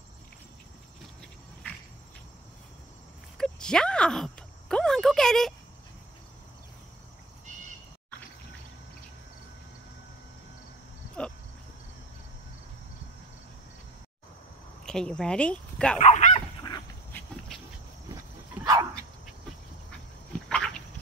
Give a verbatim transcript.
Good job. Go on, go get it. Oh. Okay, you ready? Go.